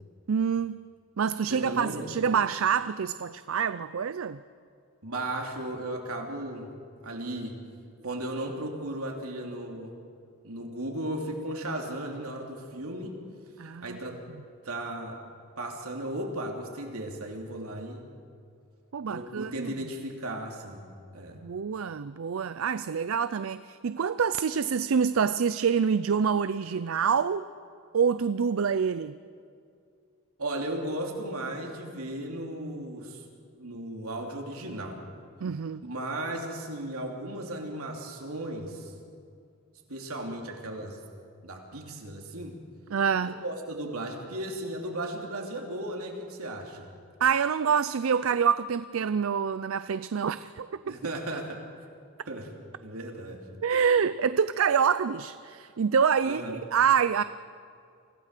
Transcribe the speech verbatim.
Hum, mas tu chega a fazer, chega a baixar pro teu Spotify, alguma coisa? Baixo, eu acabo ali, quando eu não procuro a trilha no, no Google, eu fico com o Shazam ali na hora do filme, aí tá, Ah, tá passando, eu, opa, gostei dessa, aí eu vou lá e pô, procuro, tento bacana. identificar, assim. É. Boa, boa. Ah, isso é legal também. E quando tu assiste esses filmes, tu assiste ele no idioma original ou tu dubla ele? Olha, eu gosto mais de ver no, no áudio original. Uhum. Mas, assim, algumas animações, especialmente aquelas da Pixar, assim, eu Ah. gosto da dublagem, porque, assim, a dublagem do Brasil é boa, né? O que que você acha? Ah, eu não gosto de ver o carioca o tempo inteiro no meu- na minha frente, não. É verdade. É tudo carioca, bicho. Então aí, Aham. ai,